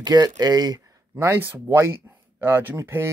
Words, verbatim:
get a nice white uh, Jimmy Page